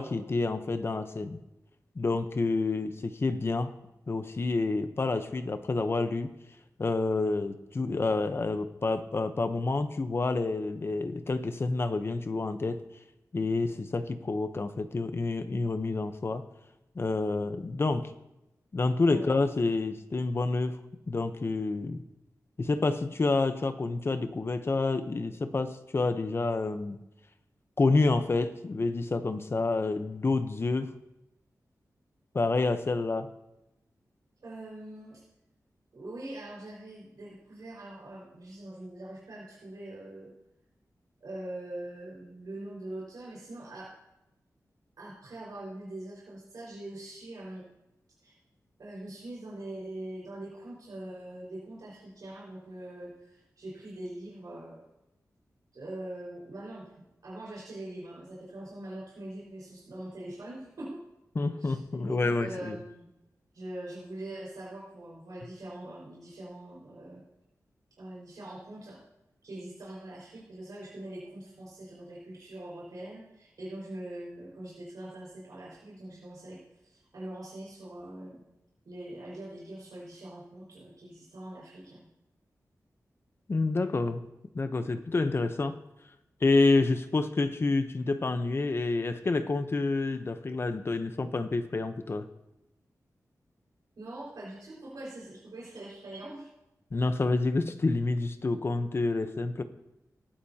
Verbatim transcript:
qui était en fait dans la scène. Donc, euh, ce qui est bien, mais aussi, et par la suite, après avoir lu, euh, tu, euh, euh, par, par, par moment, tu vois les, les, quelques scènes là reviennent toujours en tête, et c'est ça qui provoque en fait une, une remise en soi. Euh, donc, dans tous les cas, c'est c'était une bonne œuvre. Donc, euh, je ne sais pas si tu as, tu as connu, tu as découvert, tu as, je ne sais pas si tu as déjà euh, connu en fait, je vais dire ça comme ça, euh, d'autres œuvres pareilles à celle-là. Euh, oui, alors j'avais découvert, alors, alors, justement, je n'arrive pas à trouver euh, euh, le nom de l'auteur, mais sinon, à- après avoir vu des œuvres comme ça, j'ai aussi, euh, euh, je me suis mise dans des, dans des contes, euh, des contes africains, donc euh, j'ai pris des livres. euh, euh, maintenant, avant j'achetais les livres, hein, mais ça fait très longtemps que maintenant tous mes livres ils sont dans mon téléphone. Et Ouais, donc, ouais, c'est. euh, je, je voulais savoir pour voir les différents, les différents, euh, euh, différents contes qui existaient en Afrique, parce que c'est vrai que je connais les contes français, enfin, donc la culture européenne, et donc je me, quand j'étais très intéressée par l'Afrique, donc j'ai commencé à, à me renseigner sur, euh, les, à lire des livres sur les différents contes euh, qui existaient en Afrique. Hmm, D'accord, d'accord, c'est plutôt intéressant. Et je suppose que tu, tu ne t'es pas ennuyé. Et est-ce que les contes d'Afrique là ne ne sont pas un peu effrayants pour toi? Non, pas du tout. Pourquoi, c'est- pourquoi il serait effrayant? Non, ça veut dire que tu te limites juste aux contes, les simples.